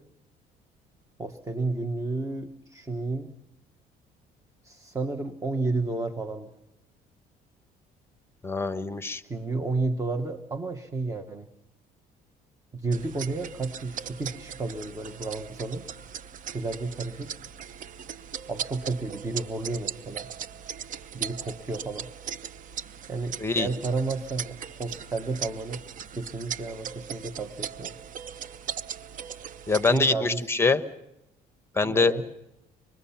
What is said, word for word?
Hostelin günlüğü düşüneyim. Sanırım on yedi dolar falan. Ha iyiymiş. Günlüğü on yedi dolardı ama şey yani. Girdik odaya kaç kişi, sekiz kişi kalıyoruz böyle buranın kızanı. Şeylerden karışık. Abi çok kötüydü. Biri horluyor mesela. Biri kokuyor falan. Yani eğer param varsa hostelde kalmanı kesinlikle ama kesinlikle tavsiye etmiyorum. Ya ben de gitmiştim şeye. Ben de